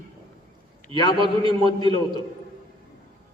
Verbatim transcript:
या बाजूने मत दिलं होतं.